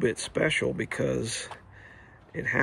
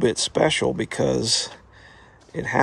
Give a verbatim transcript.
bit special because it has